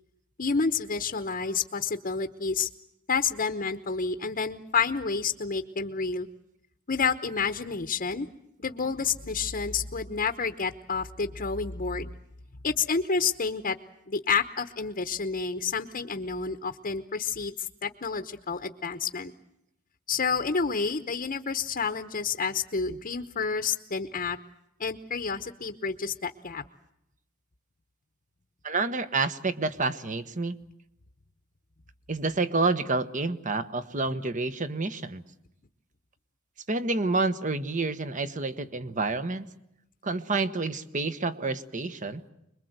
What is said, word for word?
Humans visualize possibilities, test them mentally, and then find ways to make them real. Without imagination, the boldest missions would never get off the drawing board. It's interesting that the act of envisioning something unknown often precedes technological advancement. So, in a way, the universe challenges us to dream first, then act, and curiosity bridges that gap. Another aspect that fascinates me is the psychological impact of long duration missions. Spending months or years in isolated environments, confined to a spacecraft or station,